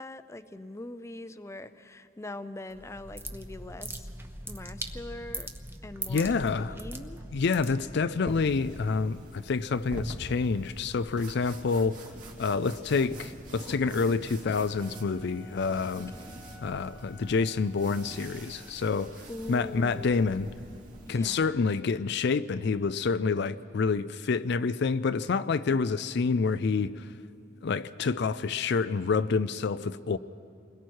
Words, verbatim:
like in movies where now men are like maybe less muscular and more Yeah, lean. yeah, that's definitely um, I think something that's changed. So, for example, uh, let's take let's take an early two thousands movie, um, uh, the Jason Bourne series. So Matt Matt Ooh, Damon can yeah. certainly get in shape, and he was certainly like really fit and everything. But it's not like there was a scene where he like took off his shirt and rubbed himself with oil